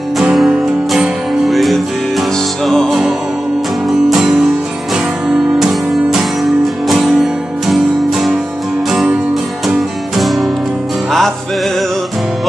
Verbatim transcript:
with this song. I felt